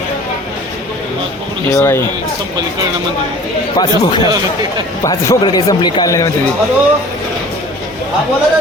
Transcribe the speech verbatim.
हे बघा संपली कळणं म्हणते पाच बोकडं पाच बोकडं काही संपली काल नाही म्हणते.